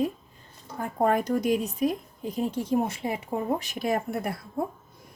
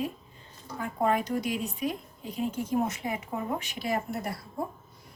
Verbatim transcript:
আর কড়াইতেও দিয়ে দিছি। এখানে কি কি মশলা অ্যাড করব সেটাই আপনাদের দেখাবো।